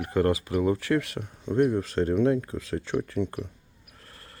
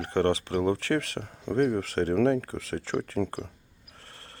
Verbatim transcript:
Кілька раз приловчився, вивів, все рівненько, все чотенько.